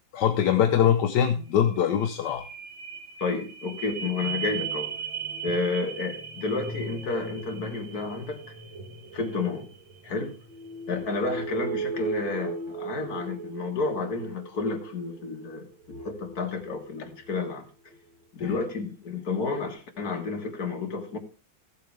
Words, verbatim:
حط جنبها كده بين قوسين ضد عيوب الصناعة. طيب اوكي، ما هو انا جاي لك اهو. آه، آه، دلوقتي انت انت البانيو ده عندك في الضمان. حلو. آه، انا بقى هكلمك بشكل آه، عام عن الموضوع، وبعدين هدخل لك في ال- في ال- في الحته بتاعتك او في المشكله اللي عندك. مم. دلوقتي الضمان، عشان عندنا فكره مغلوطه في مصر